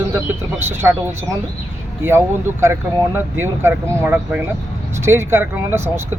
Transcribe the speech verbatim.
ಪಿತೃಪಕ್ಷ start ಆಗೋದ್ರ ಸಂಬಂಧ ಯಾವ ಒಂದು ಕಾರ್ಯಕ್ರಮವನ್ನು ದೇವ್ರ ಕಾರ್ಯಕ್ರಮ ಮಾಡೋಕ್ಕೆ ಬರೋಂಗಿಲ್ಲ. ಸ್ಟೇಜ್ ಕಾರ್ಯಕ್ರಮವನ್ನು ಸಂಸ್ಕೃತಿ